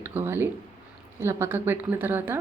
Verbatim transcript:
పెట్టుకోవాలి. ఇలా పక్కకు పెట్టుకున్న తర్వాత